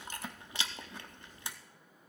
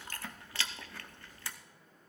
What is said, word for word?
(no speech)